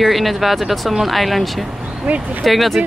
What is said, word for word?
Hier in het water, dat is allemaal een eilandje. Ik denk dat het